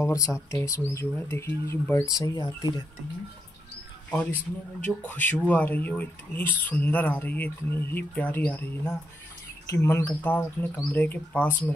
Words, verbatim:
flowers आते हैं इसमें जो है, देखिए ये जो बर्ड्स हैं ये आती रहती हैं और इसमें जो खुशबू आ रही है वो इतनी सुंदर आ रही है, इतनी ही प्यारी आ रही है ना कि मन करता है अपने कमरे के पास में